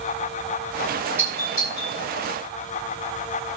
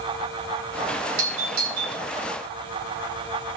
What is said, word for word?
(no speech)